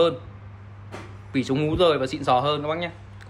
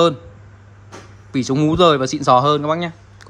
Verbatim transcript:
hơn, vỉ chống hú rời và xịn sò hơn các bác nhé.